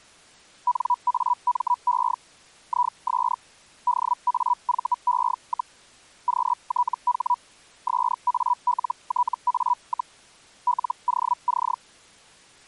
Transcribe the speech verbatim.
(no speech)